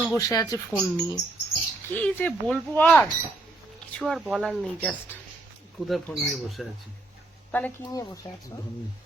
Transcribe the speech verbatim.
বসে আছে ফোন নিয়ে, কি যে বলবো, আর কিছু আর বলার নেই। জাস্ট কোথায় ফোন নিয়ে বসে আছি, তাহলে কি নিয়ে বসে আছো?